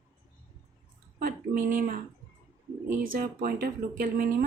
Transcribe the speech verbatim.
But minima is a point of local minima.